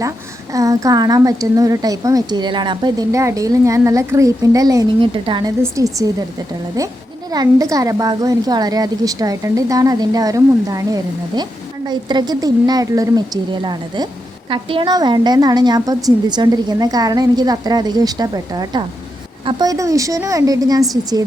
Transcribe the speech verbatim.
കാണാൻ പറ്റുന്ന ഒരു ടൈപ്പ് മെറ്റീരിയലാണ്. അപ്പോൾ ഇതിൻ്റെ അടിയിൽ ഞാൻ നല്ല ക്രീപ്പിൻ്റെ ലൈനിങ് ഇട്ടിട്ടാണ് ഇത് സ്റ്റിച്ച് ചെയ്തെടുത്തിട്ടുള്ളത്. ഇതിൻ്റെ രണ്ട് കരഭാഗവും എനിക്ക് വളരെയധികം ഇഷ്ടമായിട്ടുണ്ട്. ഇതാണ് അതിൻ്റെ ഒരു മുന്താണി വരുന്നത്. കണ്ടോ, ഇത്രയ്ക്ക് തിന്നായിട്ടുള്ളൊരു മെറ്റീരിയലാണിത്. കട്ട് ചെയ്യണോ വേണ്ടതെന്നാണ് ഞാൻ ഇപ്പോൾ ചിന്തിച്ചുകൊണ്ടിരിക്കുന്നത്, കാരണം എനിക്കിത് അത്ര അധികം ഇഷ്ടപ്പെട്ടു കേട്ടോ. അപ്പോൾ ഇത് വിഷുവിന് വേണ്ടിയിട്ട് ഞാൻ സ്റ്റിച്ച് ചെയ്ത്